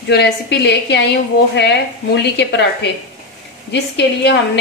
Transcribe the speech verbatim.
जो रेसिपी लेके आई हूँ वो है मूली के पराठे, जिसके लिए हमने